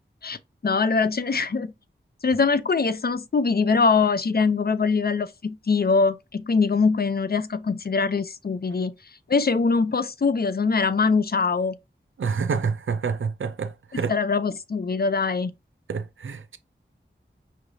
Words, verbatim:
No, allora ce ne, ce ne sono alcuni che sono stupidi, però ci tengo proprio a livello affettivo e quindi comunque non riesco a considerarli stupidi. Invece uno un po' stupido, secondo me, era Manu Chao. Questo era proprio stupido, dai.